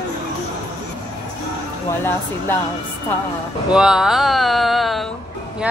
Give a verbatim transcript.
Wala sila. Stop. Wow!